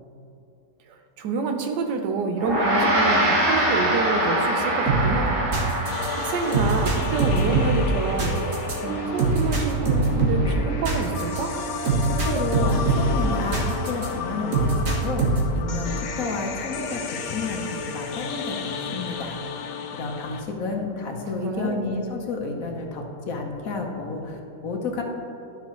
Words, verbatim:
조용한 친구들도 이런 방식이면 더 편하게 의견을 낼 수 있을 것 같긴 하다. 학생이나 학교 운영위원회처럼 소규모 시스템을 필요성은 있을까? 실제로 학생이나 학교 중앙위원회로 익명 투표와 참여자 게시문을 다 해본 적이 있습니다. 이런 방식은 다수 의견이 소수 의견을 덮지 않게 하고 모두가